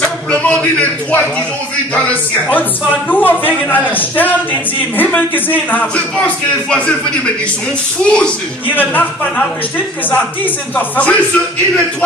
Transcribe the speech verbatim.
Simplement d'une étoile qu'ils ont vue dans le ciel. Und zwar nur wegen einem Stern, den sie im Himmel gesehen haben. Je pense que les voisins vont dire, mais ils sont fous. Ihre Nachbarn haben bestimmt gesagt, die sind doch verrückt. Juste une étoile.